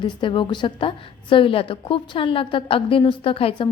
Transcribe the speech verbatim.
दिसते बघू शकता. चवीला तर खूप छान लागतात. अगदी नुसतं खायचं